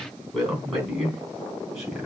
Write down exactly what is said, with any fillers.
Well, my dear, she